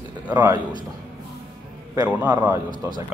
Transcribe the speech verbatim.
raajuusto. Perunaa raajuustoa sekaan.